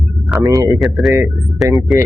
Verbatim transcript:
আমি এক্ষেত্রে স্পেনকে